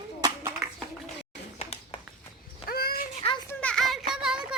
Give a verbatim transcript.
Aman aslında arka balık